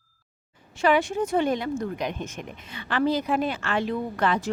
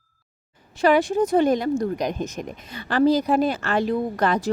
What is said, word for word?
সরাসরি চলে এলাম দুর্গার হেসেলে। আমি এখানে আলু, গাজর